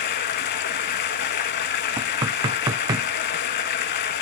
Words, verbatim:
(no speech)